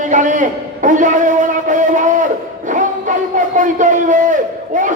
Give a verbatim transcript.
এখানে পূজা দেব না কয়েকবার সংকল্প করিতে হইবে।